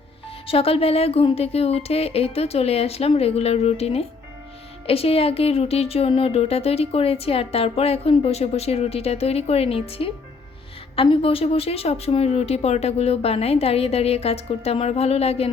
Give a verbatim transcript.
সকালবেলায় ঘুম থেকে উঠে এই তো চলে আসলাম রেগুলার রুটিনে। এসে আগে রুটির জন্য ডোটা তৈরি করেছি আর তারপর এখন বসে বসে রুটিটা তৈরি করে নিচ্ছি। আমি বসে বসে সবসময় রুটি পরোটাগুলো বানাই, দাঁড়িয়ে দাঁড়িয়ে কাজ করতে আমার ভালো লাগে না।